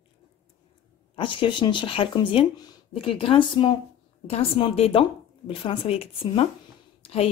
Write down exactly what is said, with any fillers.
عرفتوا كيفاش نشرحها لكم مزيان؟ داك الغرانسمون غرانسمون دي دون بالفرنساويه كتسمى. هي